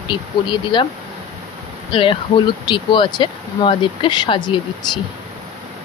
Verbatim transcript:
টিপ পরিয়ে দিলাম, হলুদ টিপও আছে। মহাদেবকে সাজিয়ে দিচ্ছি।